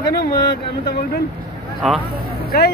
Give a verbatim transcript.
Ano mag ano tawag doon? Ah? Guys,